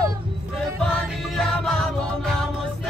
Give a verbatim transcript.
Stefania, mamo, mamo, Stefania.